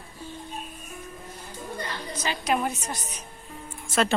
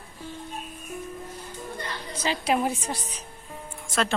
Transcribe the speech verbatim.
চারটা মরিচ পারছি। চারটা